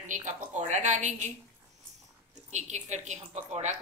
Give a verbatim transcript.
अंडे का पकौड़ा डालेंगे। तो एक एक करके हम पकौड़ा